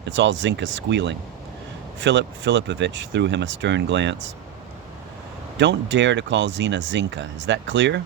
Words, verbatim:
It's all Zinka squealing. Philip Filipovich threw him a stern glance. Don't dare to call Zina Zinka. Is that clear?